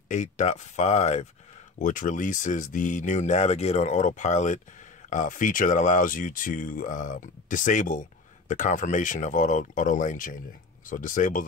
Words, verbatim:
eight point five, which releases the new Navigate on Autopilot uh, feature that allows you to um, disable the confirmation of auto auto lane changing. So disable